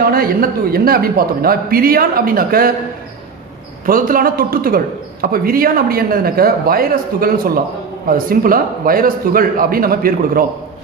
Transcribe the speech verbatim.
என்ன என்ன அப்படின்னு பார்த்தோம்னா பிரியான் அப்படின்னாக்க புறத்திலான தொற்று துகள். அப்போ விரியான் அப்படி என்னதுனாக்க வைரஸ் துகள்னு சொல்லலாம். அது சிம்பிளாக வைரஸ் துகள் அப்படின்னு நம்ம பேர் கொடுக்குறோம்.